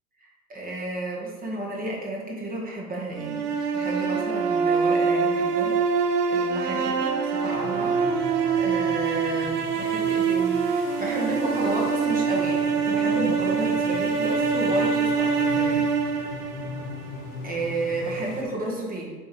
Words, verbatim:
آآ بُص أنا هو أنا ليّا أكلات كتيرة باحبها، يعني باحب مثلًا ورق العنب جدًا، الحاجات البيضا بصفة عامة. آآ باحب إيه تاني؟ باحب المكرونات بس مش أوي، يعني كنت باحب المكرونة الspaghetti بس وwhite sauce أكتر كمان. آآ باحب الخضار السوتيه.